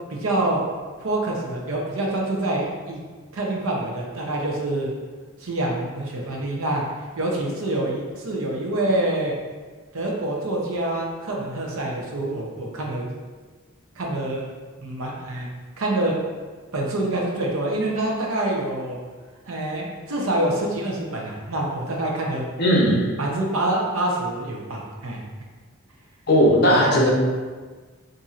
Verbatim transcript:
比较 focus 的，有比较专注在以特定范围的，大概就是西洋文学翻译。那尤其是有一是有一位德国作家赫本特塞的书，我我看了看了蛮哎看了本数应该是最多的，因为他大概有哎至少有十几二十本啊。那我大概看了嗯百分之八八十有吧，哎。哦，那还真的